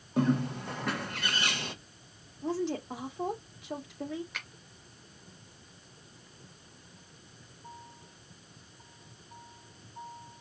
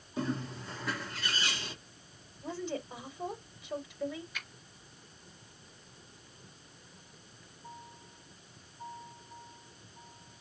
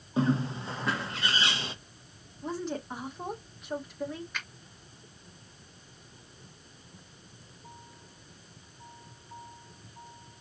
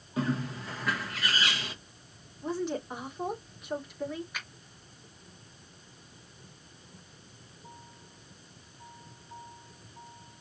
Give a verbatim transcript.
Wasn't it awful? Choked Billy.